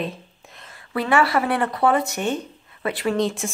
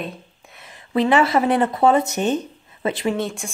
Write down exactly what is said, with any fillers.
We now have an inequality which we need to